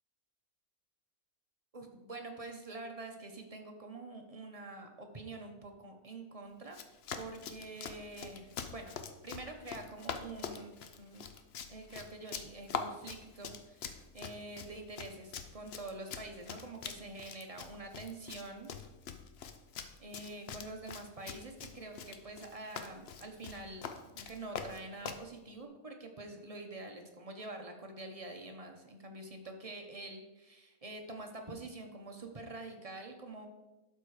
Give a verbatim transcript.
Uf, bueno, pues la verdad es que sí tengo como una opinión un poco en contra, porque, bueno, primero crea como un, eh, creo que yo, eh, conflicto eh, de intereses con todos los países, ¿no? Como que se genera una tensión eh, con los demás países que creo que pues a- al final que no trae nada positivo porque pues lo ideal es como llevar la cordialidad y demás. En cambio siento que él eh, toma esta posición como súper radical, como